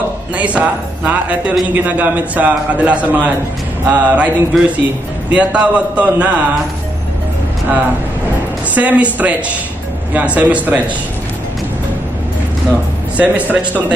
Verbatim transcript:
Na isa, na ito rin yung ginagamit sa kadalasan mga uh, riding jersey. Tinatawag to na uh, semi-stretch. Yan, semi-stretch. No, semi-stretch tong